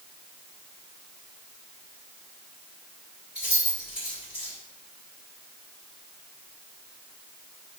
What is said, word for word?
(no speech)